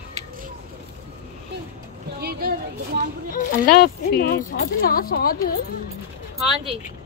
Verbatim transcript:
अल्लाह हाफिज़। हाँ जी।